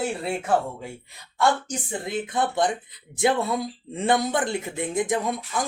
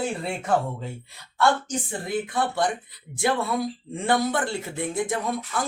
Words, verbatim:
रेखा हो गई। अब इस रेखा पर जब हम नंबर लिख देंगे, जब हम अंक